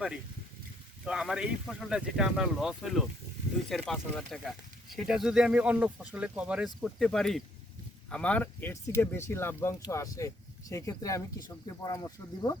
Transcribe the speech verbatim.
পারি, তো আমার এই ফসলটা যেটা আমরা লস হলো দুই চার পাঁচ হাজার টাকা, সেটা যদি আমি অন্য ফসলে কভারেজ করতে পারি আমার এর থেকে বেশি লাভ্যাংশ আসে, সেই ক্ষেত্রে আমি কৃষককে পরামর্শ দিব